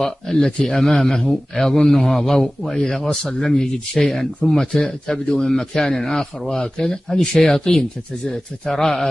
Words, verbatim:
التي أمامه يظنها ضوء، وإذا وصل لم يجد شيئا ثم تبدو من مكان آخر، وهكذا. هذه شياطين تتراءى